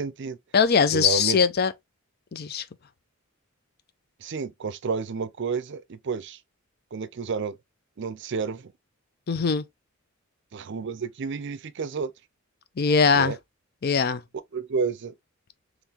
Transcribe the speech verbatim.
sentido. Aliás, a sociedade... Desculpa. Sim, constróis uma coisa e depois, quando aquilo já não, não te serve, uhum. derrubas aquilo e edificas outro. Yeah, é? yeah. Outra coisa,